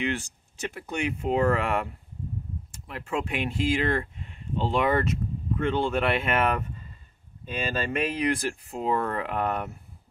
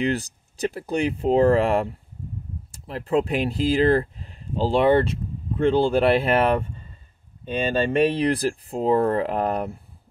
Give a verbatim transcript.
Used typically for um, my propane heater, a large griddle that I have, and I may use it for um,